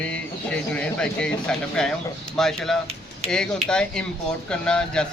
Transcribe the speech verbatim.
शेख जुनैद भाई के सेटअप पे आया हूँ। माशाल्लाह एक होता है इम्पोर्ट करना, जैसे